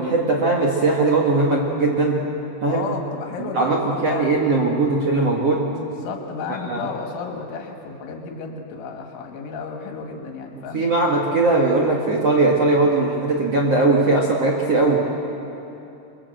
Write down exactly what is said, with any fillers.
حته فاهم السياحه دي برضه مهمه جدا اه فاهم. بتبقى حلوه جدا. تعرفك يعني ايه اللي موجود ومش إيه اللي موجود. بالظبط، معابد بقى واثار ومتاحف والحاجات دي بجد بتبقى ح- جميله قوي وحلوه جدا يعني. ف في معبد كده بيقول لك في ايطاليا، ايطاليا برضه من الحتت الجامده قوي، فيها اصلا حاجات كتير قوي.